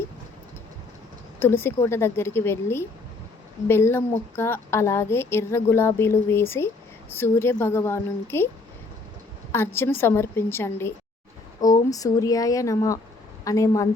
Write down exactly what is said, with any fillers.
తులసి కోట దగ్గరికి వెళ్ళి బెల్లం ముక్క అలాగే ఎర్ర గులాబీలు వేసి సూర్య భగవానునికి అర్ఘ్యం సమర్పించండి. ఓం సూర్యాయ నమ అనే మంత్రం